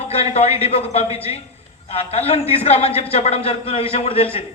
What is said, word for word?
కానీ టాయిలెట్ డిపోకి పంపించి ఆ కళ్ళుని తీసుకురామని చెప్పి చెప్పడం జరుగుతున్న విషయం కూడా తెలిసింది.